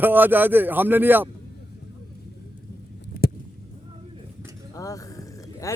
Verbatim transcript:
Hadi hadi hamleni yap. Ah.